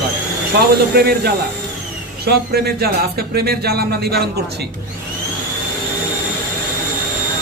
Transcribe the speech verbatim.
সব হলো প্রেমের জ্বালা, সব প্রেমের জ্বালা। আজকে প্রেমের জ্বালা আমরা নিবারণ করছি।